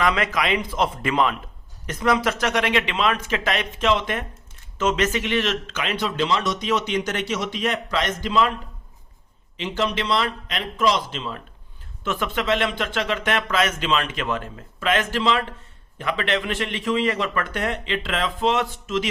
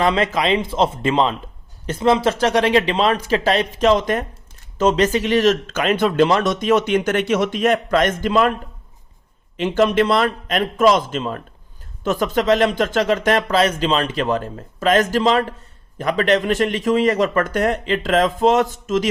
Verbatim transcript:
नाम है kinds of demand. इसमें हम चर्चा करेंगे डिमांड्स के टाइप्स क्या होते हैं। तो बेसिकली जो काइंड्स ऑफ डिमांड होती है वो तीन तरह की होती है, price demand, income demand and cross demand. तो सबसे पहले हम चर्चा करते हैं प्राइस डिमांड के बारे में। प्राइस डिमांड यहाँ पे डेफिनेशन लिखी हुई है, एक बार पढ़ते हैं। It refers to the